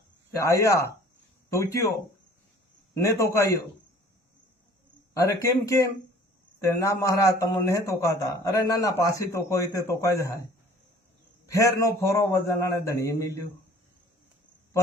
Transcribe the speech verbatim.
Ayah, tujuh, ne तो कायो, अरे केम केम, ते ना महाराज तम ने तो का था, अरे ना ना पासी तो कोई ते तो का जाए, फिर नो फोरो वजन ने धनिये मिलियो।